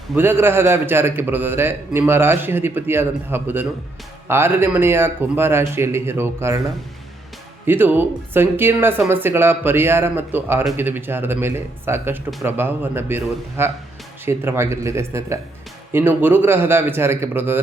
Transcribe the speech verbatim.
ಬುಧಗ್ರಹದ ವಿಚಾರಕ್ಕೆ ಬರೋದಾದರೆ, ನಿಮ್ಮ ರಾಶಿ ಅಧಿಪತಿಯಾದಂತಹ ಬುಧನು ಆರನೇ ಮನೆಯ ಕುಂಭ ರಾಶಿಯಲ್ಲಿ ಇರೋ ಕಾರಣ ಇದು ಸಂಕೀರ್ಣ ಸಮಸ್ಯೆಗಳ ಪರಿಹಾರ ಮತ್ತು ಆರೋಗ್ಯದ ವಿಚಾರದ ಮೇಲೆ ಸಾಕಷ್ಟು ಪ್ರಭಾವವನ್ನು ಬೀರುವಂತಹ ಕ್ಷೇತ್ರವಾಗಿರಲಿದೆ ಸ್ನೇಹಿತರೆ. ಇನ್ನು ಗುರುಗ್ರಹದ ವಿಚಾರಕ್ಕೆ ಬರೋದಾದರೆ,